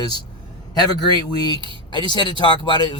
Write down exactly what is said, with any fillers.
Have a great week. I just had to talk about it.